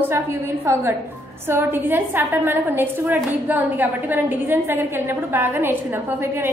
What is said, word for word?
most of you will forget. So divisions chapter మనకు next కూడా deep గా ఉంది కాబట్టి మనం డివిజన్స్ దగ్గరికి వెళ్ళినప్పుడు బాగా నేర్చుకుందాం, పర్ఫెక్ట్ గా